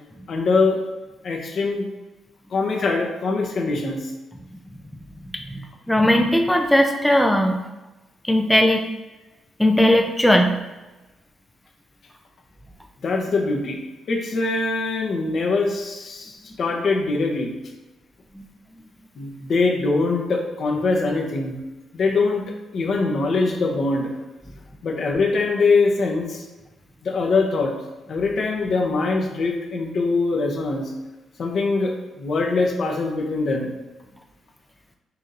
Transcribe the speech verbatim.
under extreme comics comics conditions. Romantic or just uh, intellect, intellectual? That's the beauty. It's uh, never s- started directly. They don't confess anything. They don't even acknowledge the bond. But every time they sense the other thoughts, every time their minds drift into resonance, something wordless passes between them.